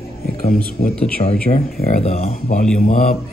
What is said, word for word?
It comes with the charger. Here are the volume up,